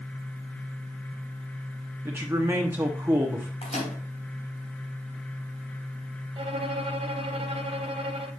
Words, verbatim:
It should remain till cool before